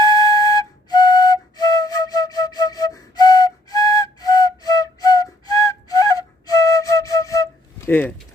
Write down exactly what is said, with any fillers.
예.